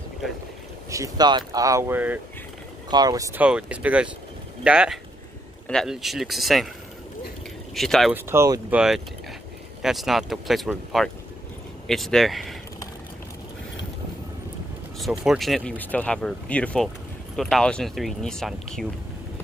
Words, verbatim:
because she thought our car was towed. It's because that and that literally looks the same. She thought it was towed, but that's not the place where we parked. It's there. So fortunately, we still have our beautiful two thousand three Nissan Cube.